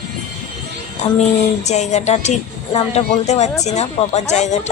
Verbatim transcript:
আমি জায়গাটা ঠিক নামটা বলতে পারছি না, প্রপার জায়গাটা।